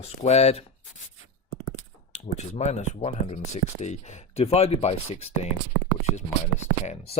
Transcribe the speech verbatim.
squared, which is minus one hundred sixty, divided by sixteen, which is minus ten. So